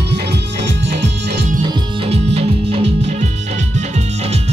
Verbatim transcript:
(no speech)